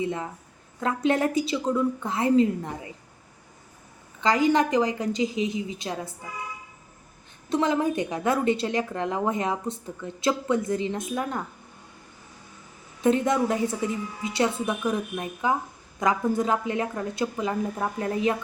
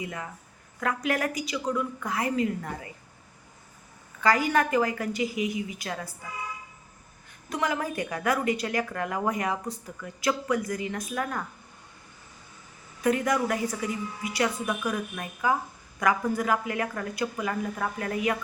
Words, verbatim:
तर आपल्याला तिच्याकडून काय मिळणार आहे? काही नातेवाईकांचे हेही विचार असतात. तुम्हाला माहिती आहे का, दारुड्याच्या लेकराला वह्या पुस्तकं चप्पल जरी नसला ना तरी दारुडा ह्याचा कधी विचार सुद्धा करत नाही. का तर आपण जर आपल्या लेकराला चप्पल आणलं तर आपल्याला या